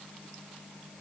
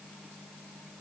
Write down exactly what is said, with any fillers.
(no speech)